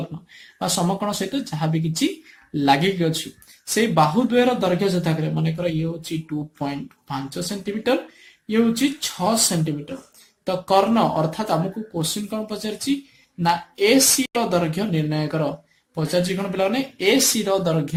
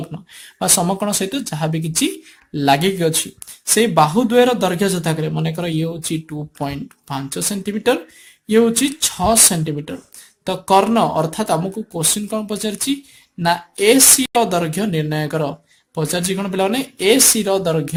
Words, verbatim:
বা ସମକୋଣ ସହିତ ଯାହା ବି କିଛି ଲାଗିକି ଅଛି ସେଇ ବାହୁ ଦ୍ୱୟର ଦୈର୍ଘ୍ୟ ଯଥାକ୍ରମେ ମନେକର ଇଏ ହେଉଛି ଟୁ ପଏଣ୍ଟ ପାଞ୍ଚ ସେଣ୍ଟିମିଟର ଇଏ ହେଉଛି ଛଅ ସେଣ୍ଟିମିଟର ତ କର୍ଣ୍ଣ ଅର୍ଥାତ ଆମକୁ କ୍ୱେଶ୍ଚିନ୍ କଣ ପଚାରିଛି ନା ଏସି ର ଦୈର୍ଘ୍ୟ ନିର୍ଣ୍ଣୟ କର ପଚାରିଛି କଣ ପିଲାମାନେ ଏସି ର ଦୈର୍ଘ୍ୟ